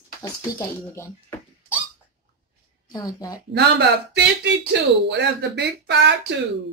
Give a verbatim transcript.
Let's peek at you again. Not like that. Number fifty-two. That's the big five two.